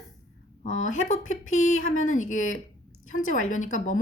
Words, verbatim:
어, have pp 하면은 이게 현재 완료니까 뭐뭐